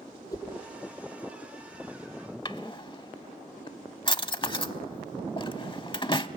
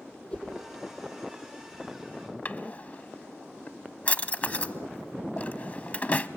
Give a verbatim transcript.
(no speech)